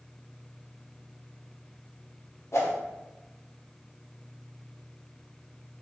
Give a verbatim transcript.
(no speech)